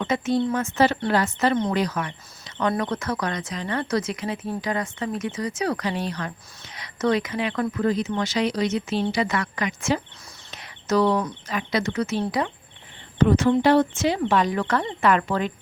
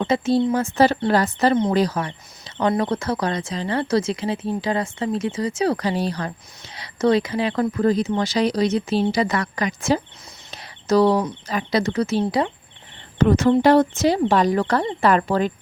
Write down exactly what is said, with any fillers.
ওটা তিন রাস্তার রাস্তার মোড়ে হয়, অন্য কোথাও করা যায় না। তো যেখানে তিনটা রাস্তা মিলিত হয়েছে ওখানেই হয়। তো এখানে এখন পুরোহিত মশাই ওই যে তিনটা দাগ কাটছে, তো একটা দুটো তিনটা, প্রথমটা হচ্ছে বাল্যকাল, তারপরে